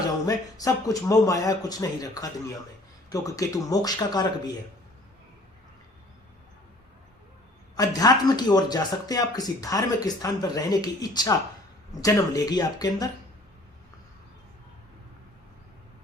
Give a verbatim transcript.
जाऊं मैं, सब कुछ मोह माया, कुछ नहीं रखा दुनिया में, क्योंकि केतु मोक्ष का कारक भी है। अध्यात्म की ओर जा सकते हैं आप, किसी धार्मिक स्थान पर रहने की इच्छा जन्म लेगी आपके अंदर।